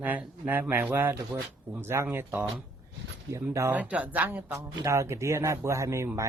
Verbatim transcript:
nãy nãy mẹ qua được bữa cũng răng như tỏng yếm đau đau cái đĩa nãy bữa hai mươi